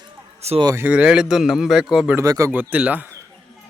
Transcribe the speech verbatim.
So ಇವ್ರು ಹೇಳಿದ್ದು ನಂಬಬೇಕೋ ಬಿಡಬೇಕೋ ಗೊತ್ತಿಲ್ಲ.